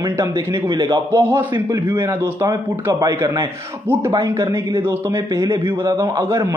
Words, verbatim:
Momentum देखने को मिलेगा। बहुत सिंपल व्यू है ना दोस्तों, हमें पुट का बाई करना है। पुट बाइंग करने के लिए दोस्तों मैं पहले व्यू बताता हूं, अगर